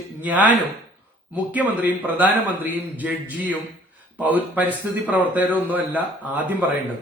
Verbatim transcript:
ഞാനും മുഖ്യമന്ത്രിയും പ്രധാനമന്ത്രിയും ജഡ്ജിയും പരിസ്ഥിതി പ്രവർത്തകരും ഒന്നുമല്ല ആദ്യം പറയേണ്ടത്.